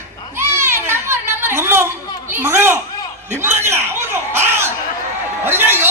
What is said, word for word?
ನಮ್ಮ ಮಗಳು ನಿಮ್ಮ ಮಗಳ